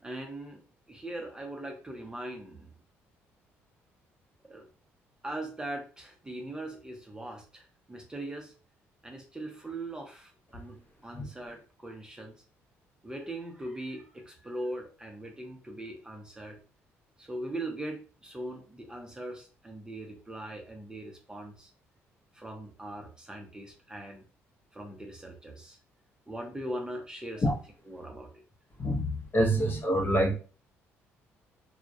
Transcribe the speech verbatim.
And here I would like to remind us that the universe is vast, mysterious, and still full of unanswered questions waiting to be explored and waiting to be answered. So we will get soon the answers and the reply and the response from our scientists and from the researchers. What do you wanna share something more about it? Yes, yes, I would like